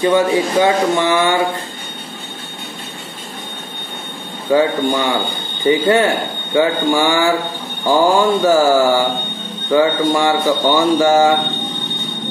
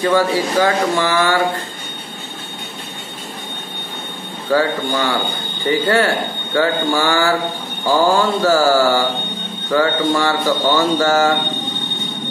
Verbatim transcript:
के बाद एक कट मार्क, कट मार्क, ठीक है, cut mark on the, cut mark on the